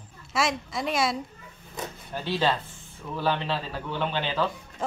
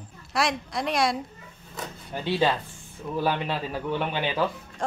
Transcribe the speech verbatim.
Han, ano yan? Adidas. Uulamin natin. Nag-uulam ka nito?